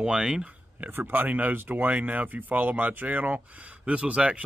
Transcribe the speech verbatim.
Dwayne. Everybody knows Dwayne now if you follow my channel. This was actually